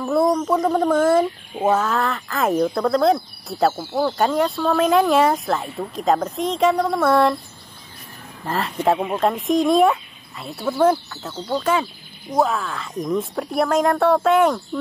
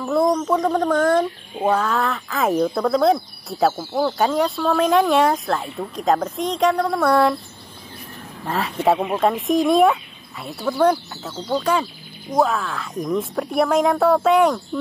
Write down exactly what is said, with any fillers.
Belum pun teman-teman. Wah, ayo teman-teman, kita kumpulkan ya semua mainannya. Setelah itu kita bersihkan teman-teman. Nah, kita kumpulkan di sini ya. Ayo teman-teman, kita kumpulkan. Wah, ini sepertinya mainan topeng.